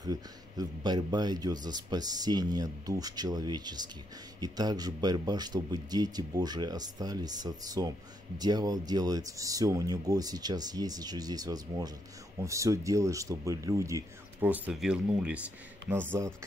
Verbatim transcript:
борьба идет за спасение душ человеческих. И также борьба, чтобы дети Божии остались с Отцом. Дьявол делает все, у него сейчас есть еще здесь возможность. Он все делает, чтобы люди просто вернулись назад к